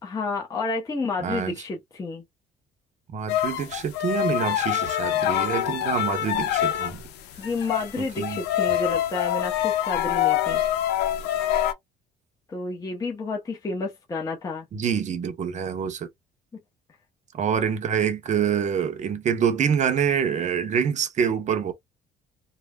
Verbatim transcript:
हाँ, और I think माधुरी आज दीक्षित थी। माधुरी दीक्षित थी या मीनाक्षी शेषाद्री? आई थिंक हाँ, माधुरी दीक्षित होंगी। जी, माधुरी क्योंकि दीक्षित थी मुझे लगता है, मीनाक्षी सादरी नहीं थी। तो ये भी बहुत ही फेमस गाना था। जी जी बिल्कुल है, हो सकता। और इनका एक, इनके दो तीन गाने ड्रिंक्स के ऊपर